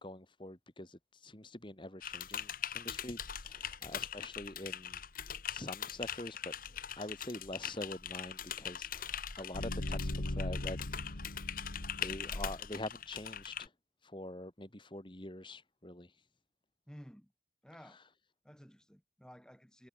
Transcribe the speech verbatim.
going forward, because it seems to be an ever-changing industry, uh, especially in some sectors, but I would say less so in mine, because a lot of the textbooks that I read, they are they haven't changed for maybe forty years, really. Hmm. Yeah, that's interesting. No, I, I can see it.